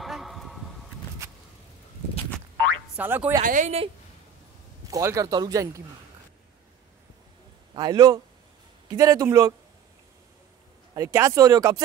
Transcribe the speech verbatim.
साला कोई आया ही नहीं। कॉल करता रुक जा इनकी। हेलो, किधर है तुम लोग? अरे क्या सो रहे हो? कब से